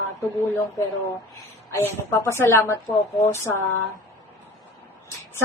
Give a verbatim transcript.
uh, tumulong, pero ayan, nagpapasalamat po ako sa